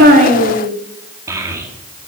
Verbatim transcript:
Nine.